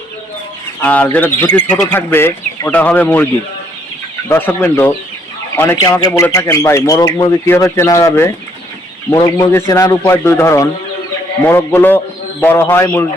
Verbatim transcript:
আর যেটা ধুতি ছোট থাকবে ওটা হবে মুরগি। দর্শকবৃন্দ, অনেকে আমাকে বলে থাকেন ভাই মোরগ মুরগি কীভাবে চেনা যাবে? মোরগ মুরগি চেনার উপায় দুই ধরন। মোরগগুলো বড় হয় মুরগি